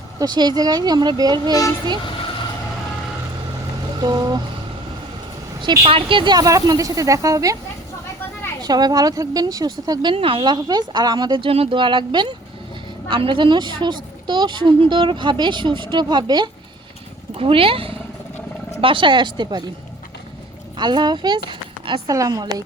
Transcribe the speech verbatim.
তো সেই জায়গায় আমরা বের হয়ে গেছি। তো সেই পার্কে যে আবার আপনাদের সাথে দেখা হবে। সবাই ভালো থাকবেন, সুস্থ থাকবেন, আল্লাহ হাফেজ। আর আমাদের জন্য দোয়া রাখবেন, আমরা যেন সুস্থ সুন্দরভাবে সুষ্ঠুভাবে ঘুরে বাসায় আসতে পারি। আল্লাহ হাফেজ, আসসালামু আলাইকুম।